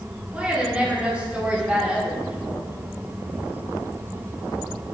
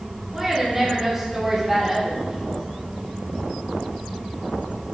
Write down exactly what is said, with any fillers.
Why are there never no stories about other people?